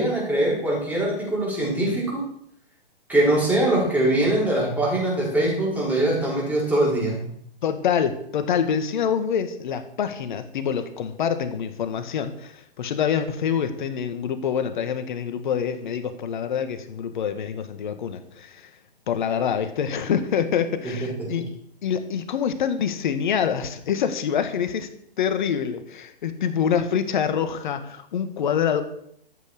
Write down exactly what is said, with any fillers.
a creer cualquier artículo científico que no sean los que vienen de las páginas de Facebook donde ellos están metidos todo el día. Total, total, pero encima vos ves las páginas, tipo lo que comparten como información. Pues yo todavía en Facebook estoy en el grupo, bueno, todavía me quedé en el grupo de Médicos por la Verdad, que es un grupo de médicos antivacunas. Por la verdad, ¿viste? y, y, y cómo están diseñadas esas imágenes es terrible. Es tipo una flecha roja, un cuadrado.